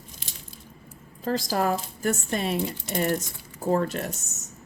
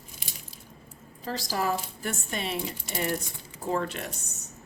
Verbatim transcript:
First off, this thing is gorgeous.